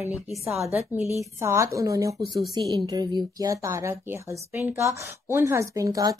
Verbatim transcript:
करने की सआदत मिली। साथ उन्होंने खुसूसी इंटरव्यू किया तारा के हस्बैंड का, उन हस्बैंड का